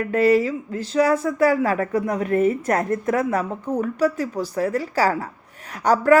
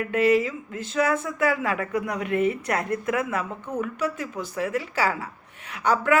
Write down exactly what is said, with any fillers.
ടെയും വിശ്വാസത്താൽ നടക്കുന്നവരെയും ചരിത്രം നമുക്ക് ഉൽപ്പത്തി പുസ്തകത്തിൽ കാണാം. അബ്രാ